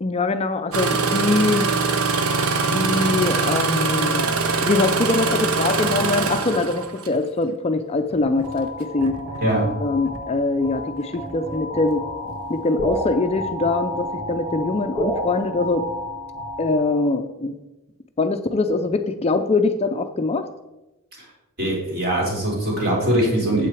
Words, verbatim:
Ja, genau. Also, wie wie, ähm wie hast du denn das alles wahrgenommen? Ach so, na, du hast das ja erst vor vor nicht allzu langer Zeit gesehen. Ja. Ähm, äh, ja, die Geschichte also mit dem mit dem Außerirdischen da und dass sich da mit dem Jungen anfreundet, also, äh, fandest du das also wirklich glaubwürdig dann auch gemacht? Äh, ja, also so so glaubwürdig wie so 'n